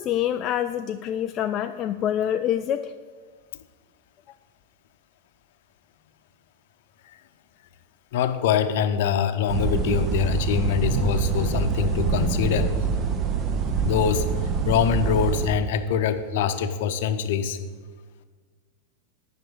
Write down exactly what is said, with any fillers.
Same as a decree from an emperor, is it? Not quite, and the longevity of their achievement is also something to consider. Those Roman roads and aqueducts lasted for centuries.